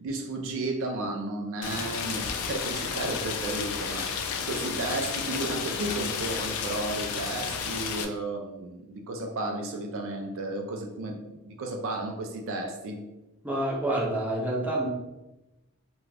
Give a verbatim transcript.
di sfuggita, ma non è certificare per questi testi, però dei testi, uh, di cosa parli solitamente, cosa, come, di cosa parlano questi testi? Ma guarda, in realtà